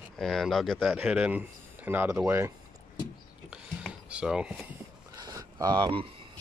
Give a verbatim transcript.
and I'll get that hidden and out of the way. So um,